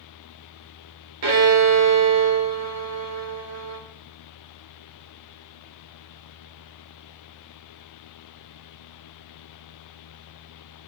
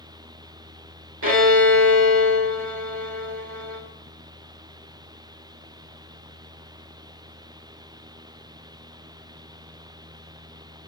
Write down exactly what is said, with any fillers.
(no speech)